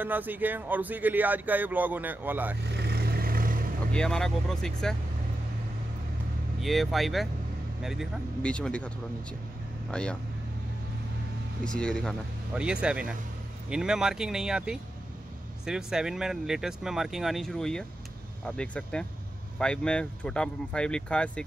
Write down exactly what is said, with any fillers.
करना सीखें, और उसी के लिए आज का ये व्लॉग होने वाला है। अब ये हमारा गोप्रो सिक्स है, ये फाइव है, मैं भी दिख रहा बीच में दिखा थोड़ा नीचे, हाँ यहाँ इसी जगह दिखाना है, और ये सेवन है। इनमें मार्किंग नहीं आती, सिर्फ सेवन में लेटेस्ट में मार्किंग आनी शुरू हुई है, आप देख सकते हैं। फाइव में छोटा फाइव लिखा है, सिक्स